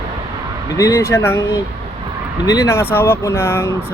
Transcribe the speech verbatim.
Binili siya ng binili ng asawa ko ng